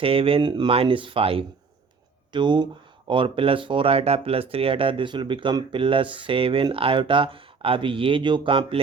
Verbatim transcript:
Seven minus five, to और plus four iota plus three iota, this will become plus seven iota. अब ये जो complex